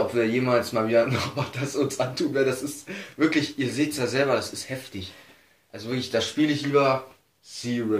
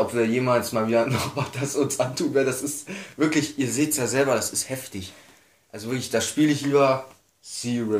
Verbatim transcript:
ob wir jemals mal wieder noch das uns antun werden. Das ist wirklich, ihr seht es ja selber, das ist heftig. Also wirklich, da spiele ich lieber Zero.